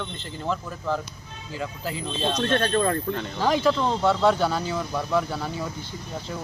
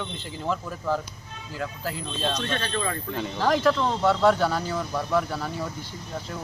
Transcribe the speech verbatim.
পুলিশে কি নেওয়ার পরে তো আর নিরাপত্তাহীন হইয়া না, এটা তো বারবার জানানি ওর বারবার জানানি ওর ডিসি আছে।